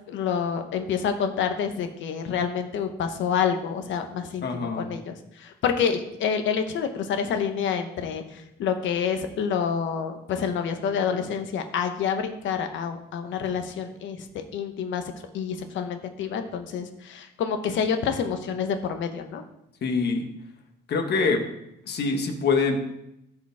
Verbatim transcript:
lo empiezo a contar desde que realmente pasó algo, o sea, más íntimo con Ajá. ellos. Porque el, el hecho de cruzar esa línea entre lo que es lo, pues el noviazgo de adolescencia, a ya brincar a, a una relación este, íntima sexu- y sexualmente activa, entonces como que si hay otras emociones de por medio, ¿no? Sí, creo que sí, sí pueden.